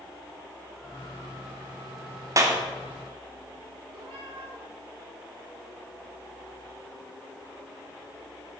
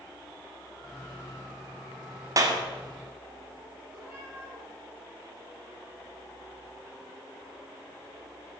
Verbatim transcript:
(no speech)